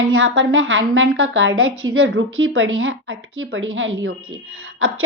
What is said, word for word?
यहाँ पर मैं हैंगमैन का कार्ड है, चीज़ें रुकी पड़ी हैं, अटकी पड़ी हैं लियो की। अब